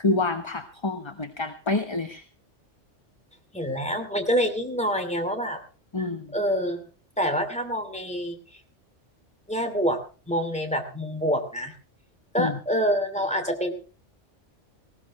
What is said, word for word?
คือวางผักห้องอ่ะเหมือนกันเป๊ะเลยเห็นแล้วมันก็เลยยิ่งนอยไงว่าแบบอืมเออแต่ว่าถ้ามองในแง่บวกมองในแบบมุมบวกนะก็อืมเออเราอาจจะเป็น